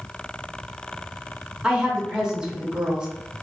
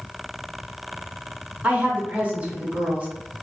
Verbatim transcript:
I have the presents for the girls.